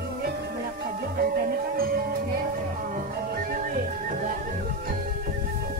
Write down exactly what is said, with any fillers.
banyak saja dan pennya kan agak